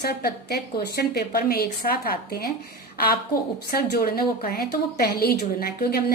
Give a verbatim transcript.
प्रत्येक question paper में एक साथ आते हैं, आपको उपसर्ग जोड़ने को कहें तो वो पहले ही जुड़ना है, क्योंकि हमने